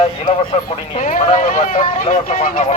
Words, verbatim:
இலவச குடிநீர் இலவசமாக